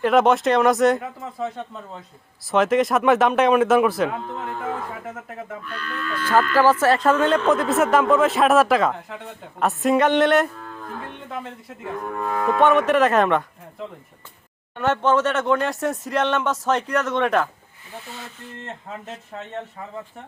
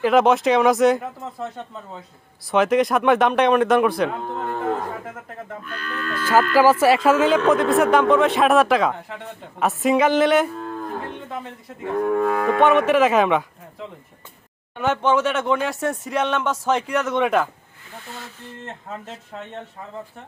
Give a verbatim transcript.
এটা বয়সটা কেমন আছে? এটা তোমার ছয় সাত মাস বয়স। ছয় থেকে সাত মাস। দামটা কেমন নির্ধারণ করছেন? দাম তোমার এটা ষাট হাজার টাকা দাম থাকবে। সাতটা বাচ্চা একসাথে নিলে প্রতি পিসের দাম পড়বে ষাট হাজার টাকা। হ্যাঁ ষাট হাজার টাকা। আর সিঙ্গেল নিলে সিঙ্গেল নিলে দামের দিক সেদিক আছে। তো পরবর্তীটা দেখাই আমরা। হ্যাঁ চলো ইনশাআল্লাহ। আমরা পরবর্তী একটা গরু নিয়ে আসছেন সিরিয়াল নাম্বার ছয়। কি জাতের গরু এটা? এটা তোমার কি হান্ড্রেড শাহিয়াল ষাঁড় বাচ্চা।